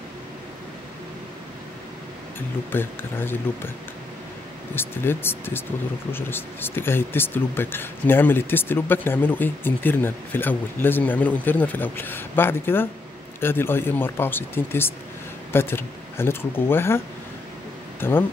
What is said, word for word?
اللوباك، انا عايز اللوباك. تيست ليدز، تيست ووتر كلوجر ستاتستيك اهي التيست لوباك. نعمل التيست لوباك نعمله ايه انترنال في الاول، لازم نعمله انترنال في الاول. بعد كده ادي الاي ام أربعة وستين تيست باترن هندخل جواها تمام.